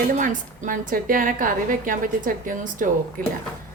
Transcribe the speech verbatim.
അതിൽ മൺ മൺചട്ടി അങ്ങനെ കറി വെക്കാൻ പറ്റിയ ചട്ടിയൊന്നും സ്റ്റോക്കില്ല.